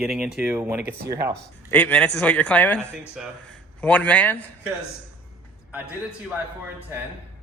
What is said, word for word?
getting into when it gets to your house. Eight minutes is what you're claiming? I think so. One man? Because I did a two by four in ten.